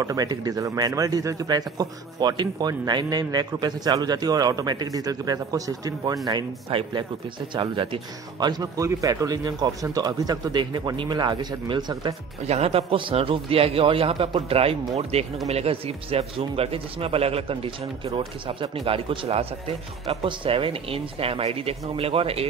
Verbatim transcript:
Automatic diesel. Manual diesel की price आपको चौदह पॉइंट नाइन नाइन लाख रुपए से चालू जाती है और ऑटोमेटिक डीजल की प्राइस आपको सोलह पॉइंट नाइन फाइव लाख रुपए से चालू जाती है। और इसमें कोई भी पेट्रोल इंजन का ऑप्शन तो अभी तक तो देखने को नहीं मिला, आगे शायद मिल सकता है। यहाँ पे आपको सनरूफ दिया गया और यहाँ पे आपको ड्राइव मोड देखने को मिलेगा जिप जैप जूम करके, जिसमें आप अलग अलग कंडीशन के रोड के हिसाब से अपनी गाड़ी को चला सकते हैं। आपको सेवन इंच का एम आई डी देखने को मिलेगा और